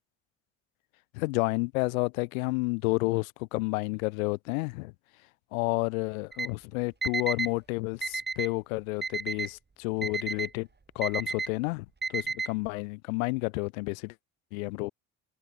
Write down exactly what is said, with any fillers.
Sir joint पे ऐसा होता है कि हम दो रोज को कंबाइन कर रहे होते हैं, और उसमें टू और मोर टेबल्स पे वो कर रहे होते हैं, बेस जो रिलेटेड कॉलम्स होते हैं ना, तो उसमें कंबाइन कंबाइन कर रहे होते हैं बेसिकली हम रो।